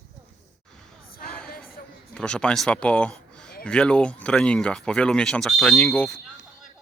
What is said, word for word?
Proszę Państwa, po wielu treningach, po wielu miesiącach treningów